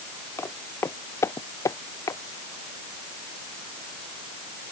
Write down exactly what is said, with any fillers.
(no speech)